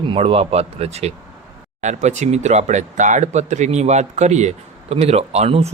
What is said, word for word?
મળવાપાત્ર છે। ત્યાર પછી મિત્રો આપણે તાડપત્રીની વાત કરીએ તો મિત્રો અનુસૂચિત